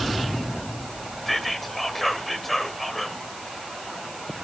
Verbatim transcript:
Did it not only toe, Mother?